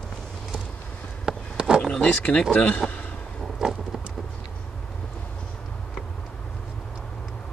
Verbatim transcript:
And on this connector,